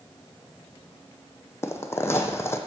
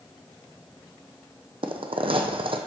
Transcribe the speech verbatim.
(no speech)